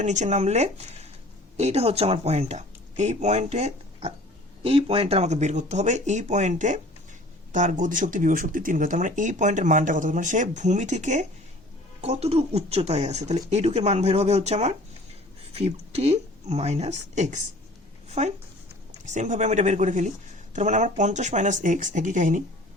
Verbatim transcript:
নিচে নামলে এইটা হচ্ছে আমার পয়েন্টটা, এই পয়েন্টে এই পয়েন্টটা আমাকে বের করতে হবে। এই পয়েন্টে তার গতিশক্তি বিভব শক্তি তিন করে, তার মানে এই পয়েন্টের মানটা কত, মানে সে ভূমি থেকে কতটুকু উচ্চতায় আছে, তাহলে এইটুকের মান বের হবে হচ্ছে আমার ফিফটি মাইনাস এক্স। ফাইন, সেমভাবে আমি এটা বের করে ফেলি, তার মানে আমার পঞ্চাশ মাইনাস এক্স একই কাহিনী,